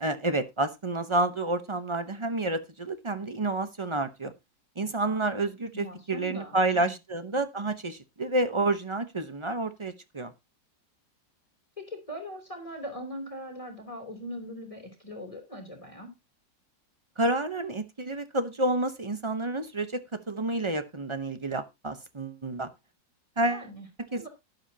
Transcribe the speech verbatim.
Eee, evet, baskının azaldığı ortamlarda hem yaratıcılık hem de inovasyon artıyor. İnsanlar özgürce İnovasyon fikirlerini da artıyor. paylaştığında daha çeşitli ve orijinal çözümler ortaya çıkıyor. Peki böyle ortamlarda alınan kararlar daha uzun ömürlü ve etkili oluyor mu acaba ya? Kararların etkili ve kalıcı olması insanların sürece katılımıyla yakından ilgili aslında. Yani Herkes anladım.